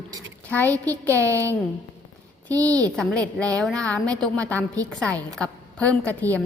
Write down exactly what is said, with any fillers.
ใช้พริกแกงที่สำเร็จแล้วนะคะแม่ตุ๊กมาตำพริกใส่กับเพิ่มกระเทียม